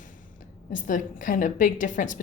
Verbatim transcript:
is the kind of big difference